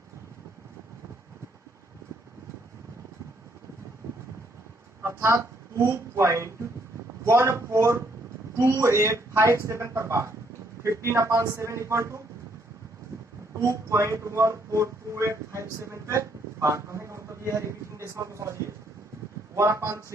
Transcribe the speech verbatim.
अर्थात two point one four to eight five seven पर बार fifteen upon seven equal to two point one four to eight five seven पे बार। कहने का मतलब ये है रिपीटिंग डेसिमल को समझिए वन अपॉन